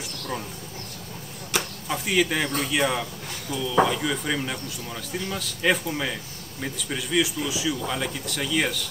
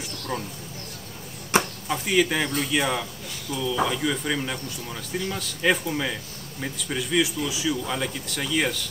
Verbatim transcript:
του χρόνου. Αυτή ήταν η ευλογία του Αγίου Εφραίμ να έχουμε στο μοναστήρι μας. Εύχομαι με τις πρεσβείες του Οσίου αλλά και της Αγίας